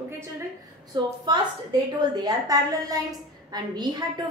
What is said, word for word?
Okay children, so first they told they are parallel lines and we had to